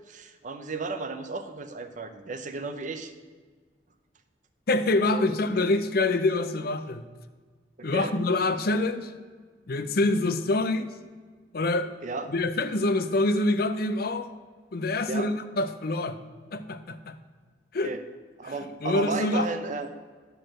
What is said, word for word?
Und gesehen, warte mal, der muss auch rückwärts einparken. Der ist ja genau wie ich. Hey, warte, ich habe eine richtig geile Idee, was wir machen. Wir okay. machen so eine Art Challenge. Wir erzählen so Storys. Oder ja. wir erfinden so eine Story, so wie gerade eben auch. Und der erste ja. hat verloren. Okay. Aber, aber weiterhin, äh,